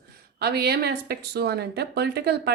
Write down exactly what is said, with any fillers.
అవి ఏం ఆస్పెక్ట్స్ అని అంటే పొలిటికల్